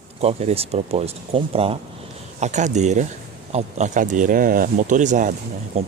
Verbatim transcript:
Qual que era esse propósito? Comprar a cadeira, a cadeira motorizada, né?